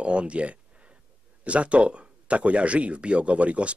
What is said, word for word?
ondje. Zato, tako ja živ bio, govori Gospod,